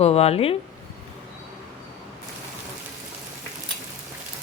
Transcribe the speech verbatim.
పోవాలి.